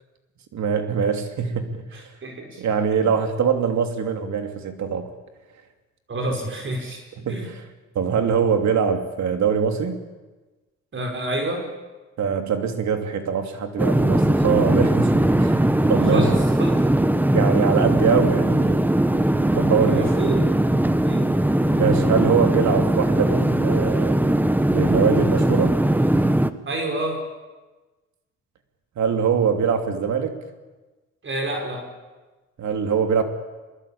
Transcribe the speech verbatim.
ما ماشي. يعني لو اعتبرنا المصري منهم يعني فستة طبعا. خلاص ماشي. طب هل هو بيلعب في دوري مصري؟ آه ايوه. فتلبسني كده في الحيطة، ما اعرفش حد بيلعب في مصر. اه ماشي بس مش في مصر. طب ماشي. خالص خالص. يعني على قد قوي يعني. طب هقول لك. المفروض. مم. ماشي، هل هو بيلعب في واحدة من النوادي المشهورة؟ ايوه اه. هل هو بيلعب في الزمالك؟ آه، لا لا. هل هو بيلعب